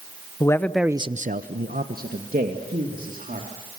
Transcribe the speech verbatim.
Whoever buries himself in the office of the dead, he is his heart.